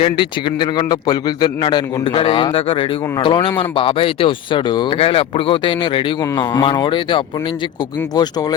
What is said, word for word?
ఏంటి చికెన్ తినకుండా పలుకులు తింటున్నాడు అనుకుంటున్నాడు. ఇందాక రెడీగా ఉన్నాడు. అందులోనే మన బాబాయ్ అయితే వస్తాడు. అప్పుడుకైతే రెడీగా ఉన్నాం. మనోడైతే అప్పటి నుంచి కుకింగ్ పోస్ట్